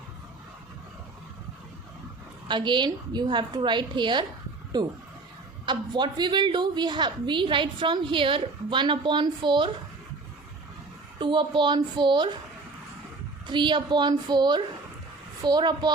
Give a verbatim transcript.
Again you have to write here two. Uh, what we will do, we have we write from here one upon four, two upon four, three upon four, four upon